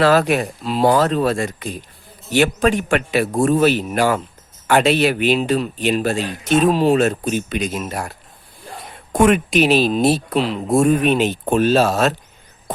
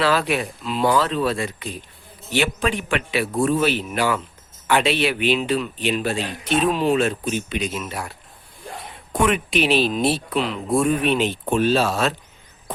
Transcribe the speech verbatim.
ஆக மாறுவதற்கு எப்படிப்பட்ட குருவை நாம் அடைய வேண்டும் என்பதை திருமூலர் குறிப்பிடுகின்றார். குருட்டினை நீக்கும் குருவினை கொல்லார்